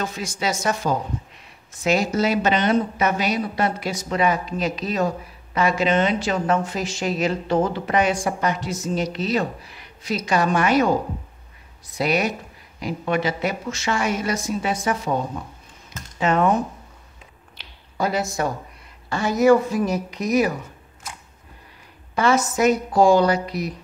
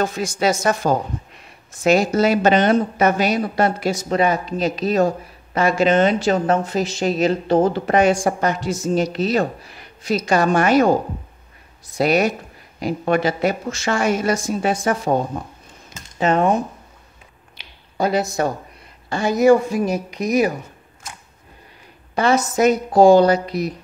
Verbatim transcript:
Eu fiz dessa forma, certo? Lembrando, tá vendo tanto que esse buraquinho aqui, ó, tá grande, eu não fechei ele todo para essa partezinha aqui, ó, ficar maior, certo? A gente pode até puxar ele assim dessa forma. Então, olha só. Aí eu vim aqui, ó, passei cola aqui